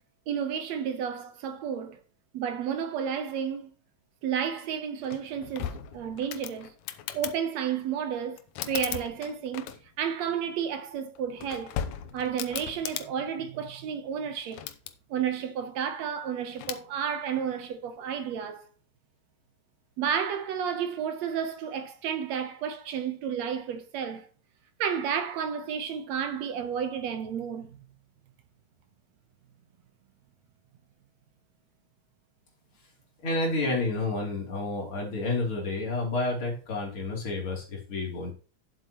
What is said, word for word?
Innovation deserves support, but monopolizing life saving solutions is uh, dangerous. Open science models, fair licensing, and community access could help. Our generation is already questioning ownership ownership of data, ownership of art, and ownership of ideas. Biotechnology forces us to extend that question to life itself, and that conversation can't be avoided anymore. And at the end, you know, one, oh, at the end of the day, uh, biotech can't, you know, save us if we won't.